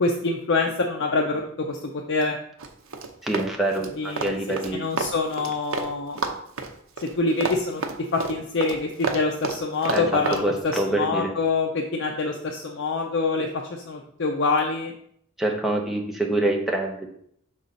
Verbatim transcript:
questi influencer non avrebbero tutto questo potere. Sì, è vero, anche a Quindi se se livelli non sono se tu li vedi sono tutti fatti in serie, vestiti allo stesso modo, Esatto, parlano allo questo stavo stesso per dire. modo, pettinati allo stesso modo, le facce sono tutte uguali. Cercano di di seguire i trend.